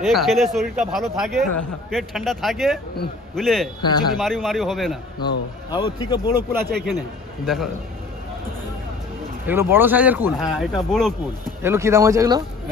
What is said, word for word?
एक खेले शरीर का भालो थाके पेट ठंडा थाके बुझले কিছু বিমারি বিমারি হবে না ও আর ঠিক বড় কুল আছে এখানে দেখো এগুলো বড় সাইজের কুল হ্যাঁ এটা বড় কুল এগুলো কি দাম হয়েছে এগুলো